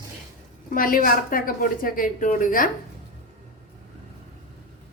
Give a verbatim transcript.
മല്ലി വറുത്തൊക്കെ പൊടിച്ചൊക്കെ ഇട്ട് കൊടുക്കുക.